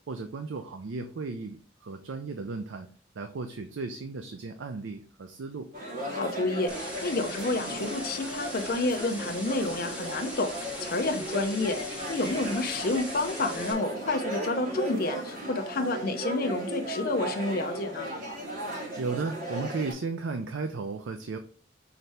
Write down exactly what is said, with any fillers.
或者关注行业会议和专业的论坛，来获取最新的实践案例和思路。好主意。那有时候呀，学术期刊和专业论坛的内容呀很难懂，词儿也很专业。那有没有什么实用方法能让我快速的抓到重点，或者判断哪些内容最值得我深入了解呢？有的，我们可以先看开头和结